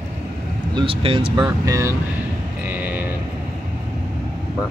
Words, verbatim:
loose pins, burnt pin, and